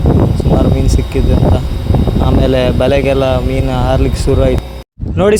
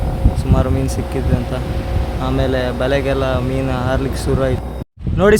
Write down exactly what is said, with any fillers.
ಸುಮಾರು ಮೀನು ಸಿಕ್ಕಿದೆ ಅಂತ. ಆಮೇಲೆ ಬಲೆಗೆಲ್ಲ ಮೀನು ಹಾರ್ಲಿಕ್ಕೆ ಶುರು ಆಯಿತು ನೋಡಿ.